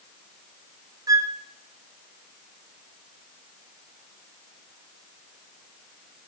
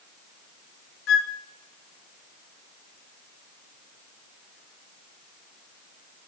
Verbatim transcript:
(no speech)